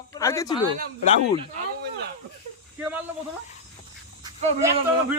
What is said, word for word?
আর কে ছিল? রাহুল। কে মারলো প্রথমে?